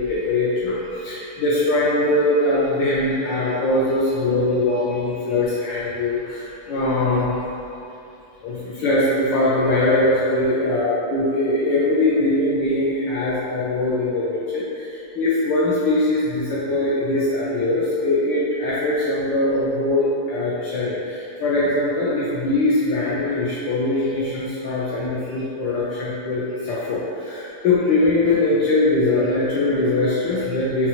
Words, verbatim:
literature, describing uh, uh, them uh, causes global warming, floods, and uh, uh, floods to find the biodiversity. Uh, to e- every living being has a role in the nature. If one species disappear, disappears, i- it affects on the whole uh, chain. For example, if bees vanish, pollination stops, and the food production will suffer. To prevent the nature disa- natural disasters, then we